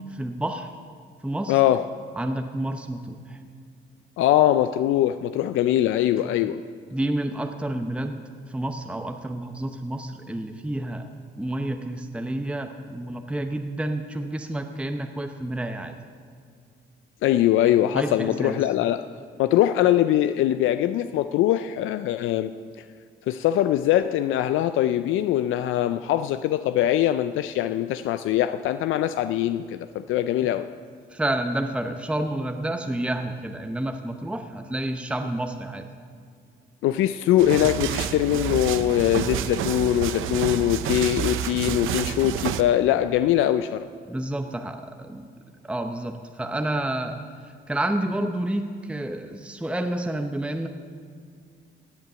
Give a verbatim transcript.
في البحر في مصر اه عندك مرسى مطروح. اه مطروح، مطروح جميلة، ايوه ايوه. دي من أكتر البلاد في مصر أو أكتر المحافظات في مصر اللي فيها مية كريستالية ونقية جدا، تشوف جسمك كأنك واقف في مراية عادي. ايوه ايوه مية حصل. مطروح لا إزاز. لا لا مطروح انا اللي بي... اللي بيعجبني في مطروح آه، في السفر بالذات ان اهلها طيبين، وانها محافظه كده طبيعيه، ما انتش يعني ما انتش مع سياح وبتاع، انت مع ناس عاديين وكده، فبتبقى جميله قوي. فعلا ده الفرق، في شرم والغردقة سياح وكده، إنما في مطروح هتلاقي الشعب المصري عادي. وفي السوق هناك بتشتري منه زيت زيتون وزيتون وتين وتين وتين شوكي، فلا جميله قوي شرم. بالظبط ح- اه بالظبط. فأنا كان عندي برضو ليك سؤال، مثلا بما إنك